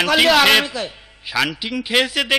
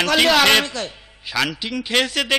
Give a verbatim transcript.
শান্তিং খেয়েছে